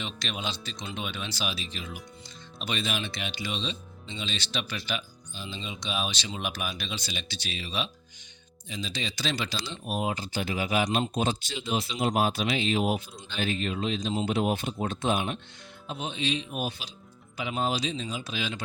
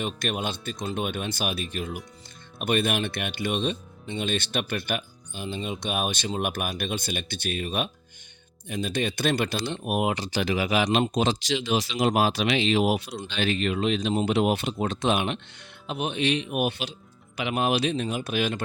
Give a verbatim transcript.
ഒക്കെ വളർത്തി കൊണ്ടുവരുവാൻ സാധിക്കുകയുള്ളൂ. അപ്പോൾ ഇതാണ് കാറ്റലോഗ്. നിങ്ങൾ ഇഷ്ടപ്പെട്ട നിങ്ങൾക്ക് ആവശ്യമുള്ള പ്ലാന്റുകൾ സെലക്ട് ചെയ്യുക. എന്നിട്ട് എത്രയും പെട്ടെന്ന് ഓർഡർ തരിക. കാരണം കുറച്ച് ദിവസങ്ങൾ മാത്രമേ ഈ ഓഫർ ഉണ്ടായിരിക്കുകയുള്ളൂ. ഇതിന് മുമ്പ് ഒരു ഓഫർ കൊടുത്തതാണ്. അപ്പോൾ ഈ ഓഫർ പരമാവധി നിങ്ങൾ പ്രയോജനപ്പെടുത്തുക.